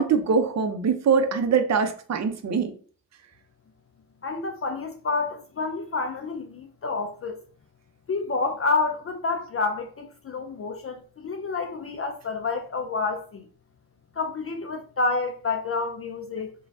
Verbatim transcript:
to go home before another task finds me. And the funniest part is when we finally leave the office, we walk out with that dramatic slow motion, feeling like we have survived a war scene, complete with tired background music,